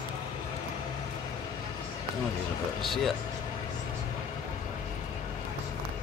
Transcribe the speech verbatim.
Oh, these are hurts, yeah.